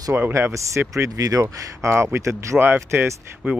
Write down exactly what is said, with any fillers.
So I will have a separate video uh, with a drive test. We will